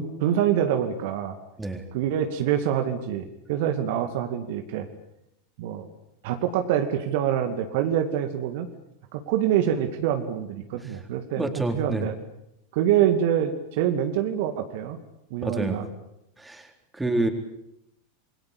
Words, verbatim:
분산이 되다 보니까 네. 그게 집에서 하든지 회사에서 나와서 하든지 이렇게 뭐 다 똑같다 이렇게 주장을 하는데 관리자 입장에서 보면 약간 코디네이션이 필요한 부분들이 있거든요. 그럴 때 맞죠. 필요한데 네. 그게 이제 제일 맹점인 것 같아요. 맞아요. 그